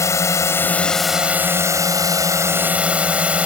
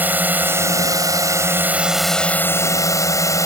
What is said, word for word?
(no speech)